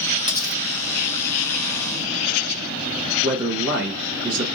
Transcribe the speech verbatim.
Whether life is a